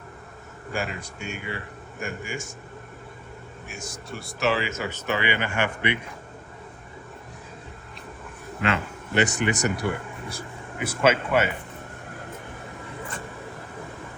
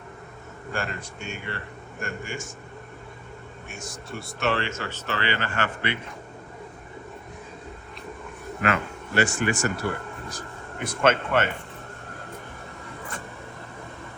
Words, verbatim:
that is bigger than this. It's two stories or story and a half big. Now, let's listen to it. It's, it's quite quiet.